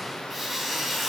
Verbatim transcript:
(no speech)